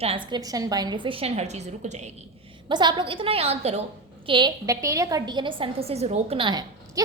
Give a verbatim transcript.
Transcription, binary fission, हर चीज़ रुक जाएगी। बस आप लोग इतना याद करो कि बैक्टीरिया का डीएनए सिंथेसिस रोकना है।